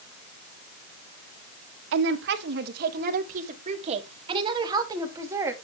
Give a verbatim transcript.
And then pressing her to take another piece of fruitcake and another helping of preserves.